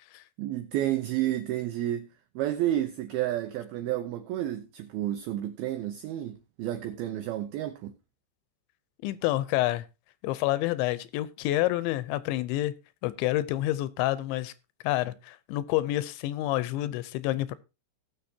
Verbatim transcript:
Entendi, entendi. Mas e aí, você quer, quer aprender alguma coisa, tipo, sobre o treino, assim? Já que eu treino já há um tempo? Então, cara, eu vou falar a verdade. Eu quero, né, aprender, eu quero ter um resultado, mas, cara, no começo, sem uma ajuda, sem ter alguém